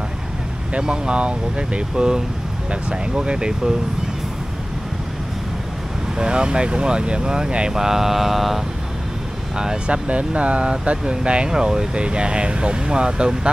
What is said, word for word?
cái món ngon của các địa phương, đặc sản của các địa phương. Thì hôm nay cũng là những ngày mà à, sắp đến uh, Tết Nguyên Đán rồi, thì nhà hàng cũng uh, tươm tất